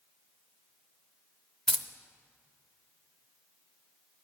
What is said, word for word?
(no speech)